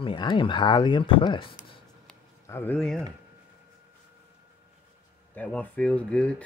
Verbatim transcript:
I mean, I am highly impressed. I really am. That one feels good.